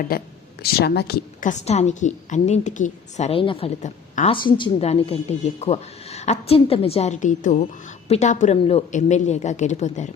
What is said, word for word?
పడ్డ శ్రమకి కష్టానికి అన్నింటికీ సరైన ఫలితం ఆశించిన దానికంటే ఎక్కువ అత్యంత మెజారిటీతో పిఠాపురంలో ఎమ్మెల్యేగా గెలుపొందారు.